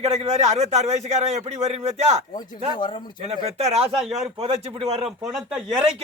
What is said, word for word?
கிடைக்கிறாரு அறுபத்தாறு வயசுக்காரன் எப்படி வருன்னு பத்தியா என்ன பெத்த ராசா யாரு புதைச்சுட்டு வர்றோம் பணத்தை இறைக்க